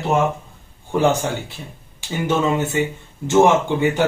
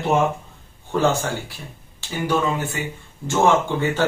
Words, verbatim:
तो आप खुलासा लिखें। इन दोनों में से जो आपको बेहतर